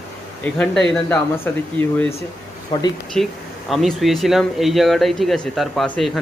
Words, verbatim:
এখানটা এখানটা আমার সাথে কি হয়েছে সঠিক ঠিক আমি শুয়েছিলাম এই জায়গাটাই, ঠিক আছে, তার পাশে এখানে